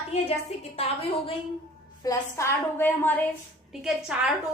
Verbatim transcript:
है जैसे किताबें हो गई, फ्लैश कार्ड हो गए हमारे, ठीक है, चार्ट